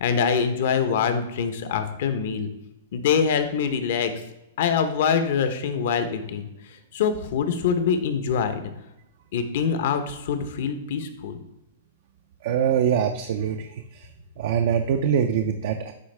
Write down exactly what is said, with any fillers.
and I enjoy warm drinks after meal. They help me relax. I avoid rushing while eating. So food should be enjoyed. Eating out should feel peaceful. Uh, yeah, absolutely. And I totally agree with that.